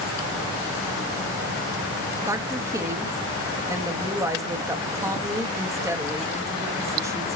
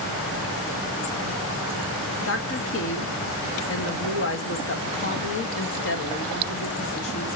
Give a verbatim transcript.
Doctor King and the blue eyes looked up calmly and steadily, and she